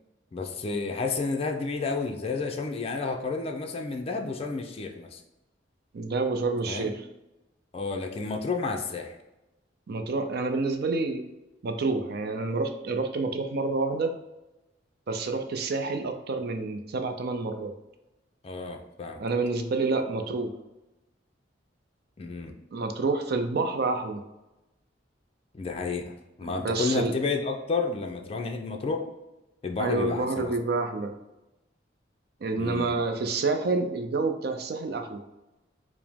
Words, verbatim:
بس حاسس ان دهب دي بعيده قوي، زي زي شرم يعني. لو هقارن لك مثلا من دهب وشرم الشيخ مثلا، ده وشرم الشيخ. فاهم؟ اه لكن مطروح مع الساحل. مطروح يعني بالنسبة لي، مطروح يعني أنا رحت رحت مطروح مرة واحدة، بس رحت الساحل أكتر من سبع تمن مرات. اه أنا فاهمك. بالنسبة لي لأ، مطروح. امم. مطروح في البحر أحلى. ده حقيقة، ما انت كل بس ما ال... بتبعد اكتر لما تروح ناحية مطروح البحر أيوة، بيبقى البحر احسن اصلا. بيبقى أحلى. امم. إنما في الساحل الجو بتاع الساحل أحلى.